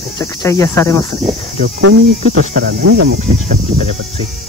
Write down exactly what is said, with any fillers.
めちゃくちゃ癒されますね。旅行に行くとしたら何が目的かって言ったらやっぱ絶